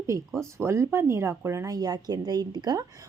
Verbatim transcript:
ಬೇಕೋ ಸ್ವಲ್ಪ ನೀರು ಹಾಕ್ಕೊಳ್ಳೋಣ. ಯಾಕೆಂದರೆ ಈಗ